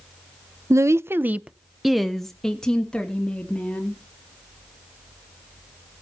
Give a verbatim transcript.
Louis-Philippe is eighteen thirty made man.